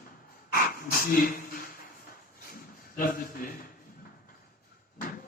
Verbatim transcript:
इसी शब्द से